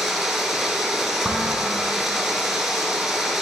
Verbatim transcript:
(no speech)